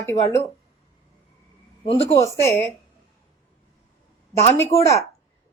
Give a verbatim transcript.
party వాళ్ళు ముందుకు వస్తే దాన్ని కూడా